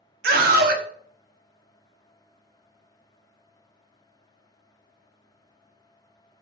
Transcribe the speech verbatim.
(no speech)